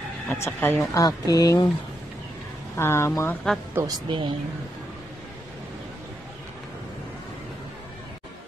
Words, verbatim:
At saka yung aking uh, mga cactus din.